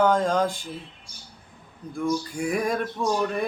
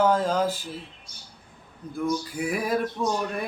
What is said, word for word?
আসে দুঃখের পরে